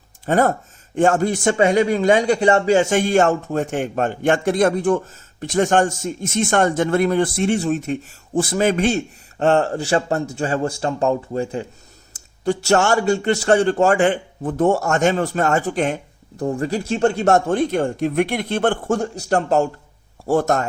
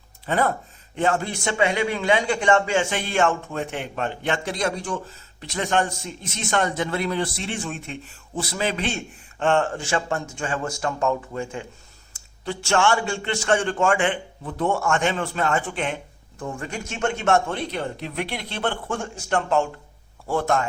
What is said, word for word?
है ना। या अभी इससे पहले भी इंग्लैंड के खिलाफ भी ऐसे ही आउट हुए थे एक बार, याद करिए। अभी जो पिछले साल इसी साल जनवरी में जो सीरीज हुई थी उसमें भी ऋषभ पंत जो है वो स्टंप आउट हुए थे। तो चार गिलक्रिस्ट का जो रिकॉर्ड है वो दो आधे में उसमें आ चुके हैं। तो विकेट कीपर की बात हो रही केवल कि विकेट कीपर खुद स्टंप आउट होता है।